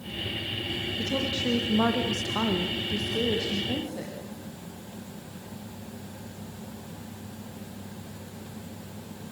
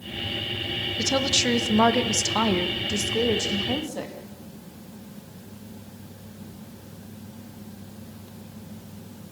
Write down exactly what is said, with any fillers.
To tell the truth, Margaret was tired, discouraged, and homesick.